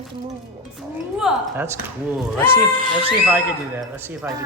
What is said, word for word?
To move one side. That's cool. Let's see if let's see if I can do that. Let's see if I can